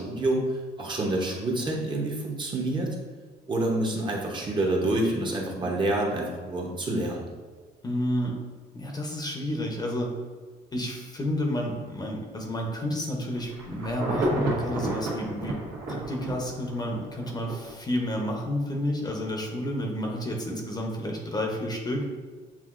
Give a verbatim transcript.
Studio auch schon in der Schulzeit irgendwie funktioniert? Oder müssen einfach Schüler da durch und das einfach mal lernen, einfach nur um zu lernen? Hm, ja, das ist schwierig. Also, ich finde, man man also, man könnte es natürlich mehr machen. Grade so was wie wie Praktikas könnte man könnte man viel mehr machen, finde ich. Also, in der Schule, ne, man hat jetzt insgesamt vielleicht drei, vier Stück.